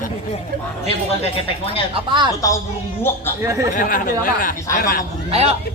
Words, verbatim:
Eh bukan kayak ketek monyet. Apaan? Lu tahu burung buok enggak? Merah, merah. Ayo.